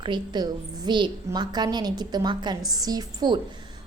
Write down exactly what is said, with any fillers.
kereta, vape, makanan yang kita makan, seafood,